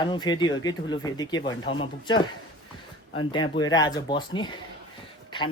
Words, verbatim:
सानो फेदी हो कि ठुलो फेदी के भन्ने ठाउँमा पुग्छ अनि त्यहाँ पुगेर आज बस्ने